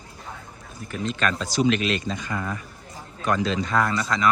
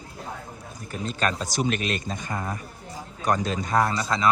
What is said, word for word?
นี่ก็มีการประชุมเล็กๆนะคะก่อนเดินทางนะคะเนาะ